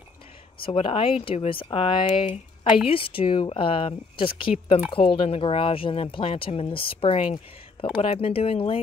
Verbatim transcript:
So what I do is I I used to um, just keep them cold in the garage and then plant them in the spring. But what I've been doing lately